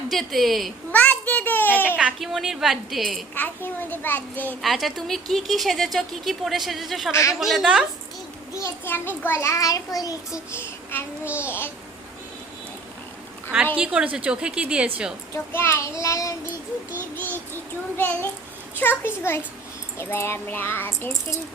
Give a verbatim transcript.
বার্থডেতে বার্থডেতে আচ্ছা কাকিমণির বার্থডে কাকিমণির বার্থডে আচ্ছা তুমি কি কি সেজেছো কি কি পরে সেজেছো সবাইকে বলে দাও দিয়েছি আমি গলাহার পরেছি আমি আর কি করেছো চোখে কি দিয়েছো চোখে আইলাইনার দিয়েছি কি দিয়েছি চুল বেলে সব কিছু করেছি এবার আমরা পেন্সিল